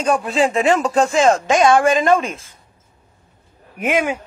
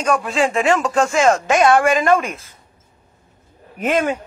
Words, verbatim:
Go present to them because hell, they already know this. You hear me?